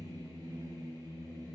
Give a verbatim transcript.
(no speech)